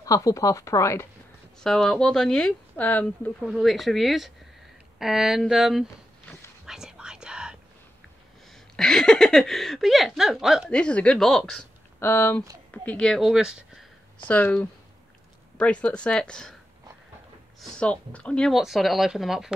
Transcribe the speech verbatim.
Hufflepuff pride. So uh, well done you. Um, look forward to all the extra views. And um, when's it my turn? But yeah, no, I, this is a good box. Um, yeah, August. So bracelet set, socks. Oh, you know what? Sorry, I'll open them up for